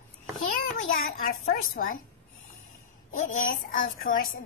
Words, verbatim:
Here we got our first one. It is, of course,